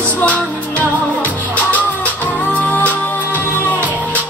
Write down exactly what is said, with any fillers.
Just wanna know.